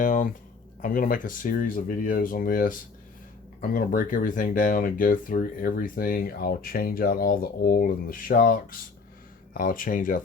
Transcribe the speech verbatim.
I'm going to make a series of videos on this. I'm going to break everything down and go through everything. I'll change out all the oil and the shocks. I'll change out